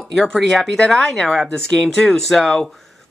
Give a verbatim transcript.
you're pretty happy that I now have this game too, so